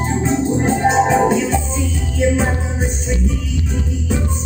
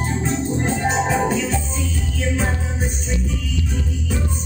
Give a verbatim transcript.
You see your mother on the street.